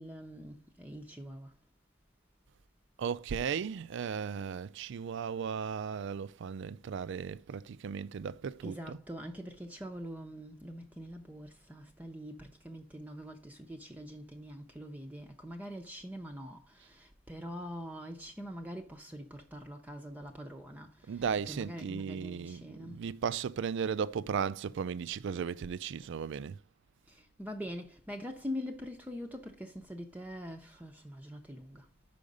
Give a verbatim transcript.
il Chihuahua. Ok, eh, Chihuahua lo fanno entrare praticamente dappertutto. Esatto, anche perché il Chihuahua lo, lo metti nella borsa, sta lì, praticamente nove volte su dieci la gente neanche lo vede. Ecco, magari al cinema no, però al cinema magari posso riportarlo a casa dalla padrona, Dai, che magari, magari è in senti, scena. vi passo a prendere dopo pranzo, poi mi dici cosa avete deciso, va bene? Va bene, beh, grazie mille per il tuo aiuto perché senza di te, f- insomma, la giornata è lunga.